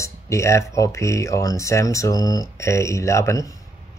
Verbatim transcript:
the F O P on Samsung A eleven.